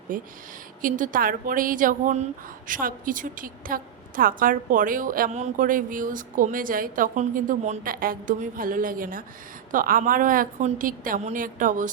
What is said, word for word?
থাকবে। কিন্তু তারপরেই যখন সব কিছু ঠিকঠাক থাকার পরেও এমন করে ভিউজ কমে যায় তখন কিন্তু মনটা একদমই ভালো লাগে না। তো আমারও এখন ঠিক তেমনই একটা অবস্থা।